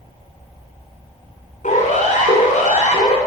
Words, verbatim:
(no speech)